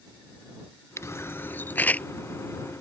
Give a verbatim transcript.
(no speech)